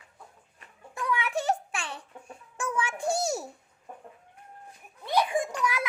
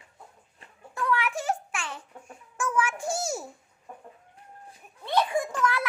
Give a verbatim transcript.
ตัวที่แต่ตัวที่นี่คือตัวอะไร